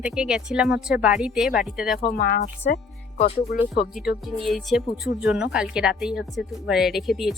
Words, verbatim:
থেকে গেছিলাম হচ্ছে বাড়িতে বাড়িতে দেখো মা হচ্ছে কতগুলো সবজি টবজি নিয়েছে পুচুর জন্য, কালকে রাতেই হচ্ছে রেখে দিয়েছে